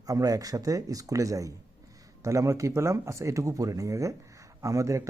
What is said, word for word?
আমরা একসাথে স্কুলে যাই। তাহলে আমরা কি পেলাম? আচ্ছা এটুকু পড়ে নিই আগে। আমাদের একটা